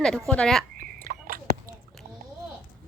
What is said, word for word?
เนี่ยทุกคนตอนเนี้ย